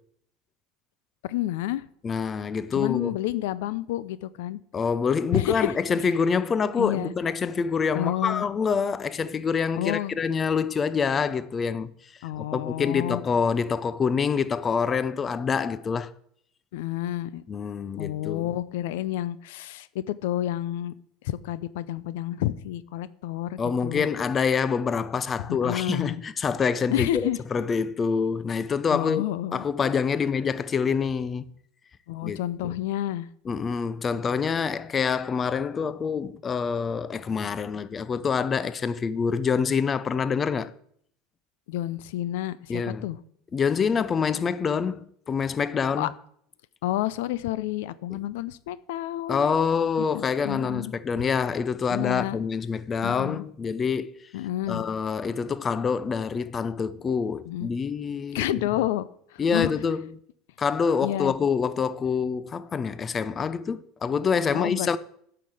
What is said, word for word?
Pernah. Nah, gitu. Cuman beli nggak bambu gitu kan. Oh, beli bukan action figurnya pun aku Iya. bukan action figure yang mahal, Oh. enggak. Action figure yang Oh. kira-kiranya lucu aja gitu, yang atau mungkin di Oh. toko di toko kuning, di toko oranye tuh ada gitulah. Heeh. Hmm, Oh, gitu. kirain yang itu tuh yang suka dipajang-pajang si kolektor Oh, gitu. mungkin ada ya beberapa, satu lah, Heeh. satu action figure seperti itu. Nah, itu tuh aku aku Oh. pajangnya di meja kecil ini, Oh, gitu. contohnya? Mhm, contohnya kayak kemarin tuh aku, eee, eh kemarin lagi, aku tuh ada action figure John Cena, pernah denger nggak? John Cena, Iya. siapa tuh? John Cena pemain SmackDown, pemain SmackDown. Oh, oh sorry sorry, aku nggak nonton SmackDown, Oh, gitu kayaknya nggak kan. nonton SmackDown. Ya, itu tuh ada Iya. pemain SmackDown. Heeh. Jadi, Heeh. eee, itu tuh kado dari tanteku Mhm. di Kado. iya Oh. itu tuh kado waktu Iya. aku waktu aku kapan ya, S M A gitu. Aku tuh S M A Oh, iseng. ber